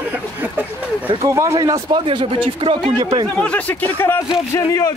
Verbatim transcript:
Tylko uważaj na spodnie, żeby ci w kroku nie pękły. Może się kilka razy od ziemi odbić.